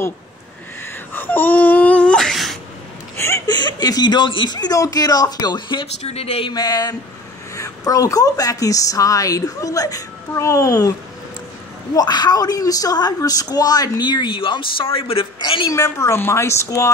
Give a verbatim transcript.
Oh. If you don't, if you don't get off your hipster today, man, bro, go back inside. Who let, bro? What? How do you still have your squad near you? I'm sorry, but if any member of my squad